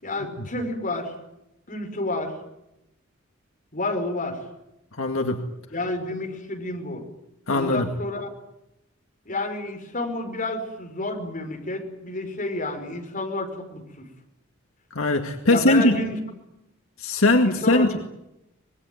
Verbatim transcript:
Yani trafik var, gürültü var, var oğlu var. Anladım. Yani demek istediğim bu. Ondan Anladım. sonra yani İstanbul biraz zor bir memleket. Bir de şey yani insanlar çok mutsuz. Aynen. Peki Ya ben sence her gün sen sen insanlar